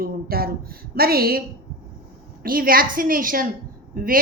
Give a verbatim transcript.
ఉంటారు. మరి ఈ వ్యాక్సినేషన్ వే